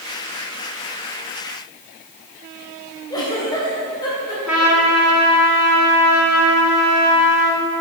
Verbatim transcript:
(no speech)